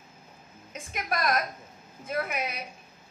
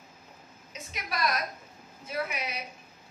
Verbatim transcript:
इसके बाद जो है